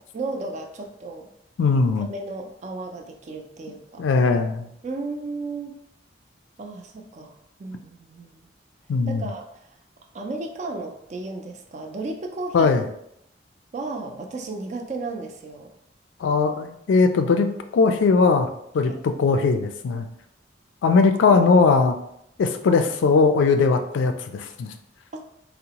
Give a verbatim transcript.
濃度がちょっとう高めん。の泡ができるっていうか。ええ。うーん。ああ、そうか。うんうんうん。うん。なんか、アメリカーノっていうんですか、ドリップコーヒはい。ーは私苦手なんですよ。あ、えーと、ドリップコーヒーはドリップコーヒーですね。アメリカーノはエスプレッソをお湯で割ったやつですね。